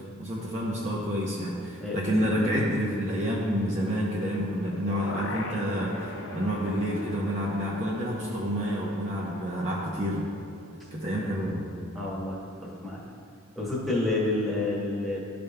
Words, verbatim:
وصلت فيها لمستوى كويس يعني. ايوه لكن رجعتني لايام زمان كده، ايام كنا بنقعد، عارف انت، نقعد بالليل كده ونلعب لعب، كنا بنلعب استغمايه وبنلعب العاب كتير. كانت ايام حلوه. اه والله اتفق معاك. وصلت لل... لل... لل...